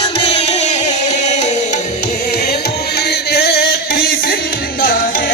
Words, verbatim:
(no speech)